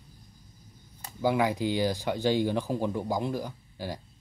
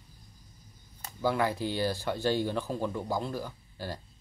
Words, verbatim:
Băng này thì sợi dây nó không còn độ bóng nữa. Đây này,